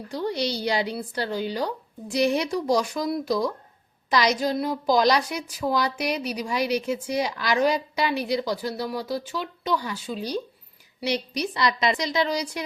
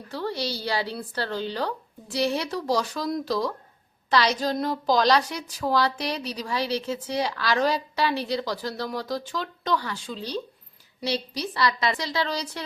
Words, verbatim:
কিন্তু এই ইয়াররিংসটা রইল। যেহেতু বসন্ত তাই জন্য পলাশের ছোঁয়াতে দিদিভাই রেখেছে আরও একটা নিজের পছন্দ মতো ছোট্ট হাঁসুলি নেক পিস, আর টার্সেলটা রয়েছে